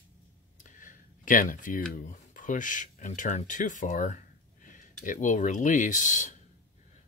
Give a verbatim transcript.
Again, if you push and turn too far, it will release